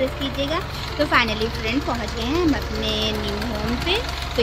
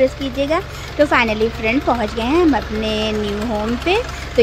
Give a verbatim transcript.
Press कीजिएगा। तो finally friend पहुंच गए हैं हम अपने न्यू होम पे। तो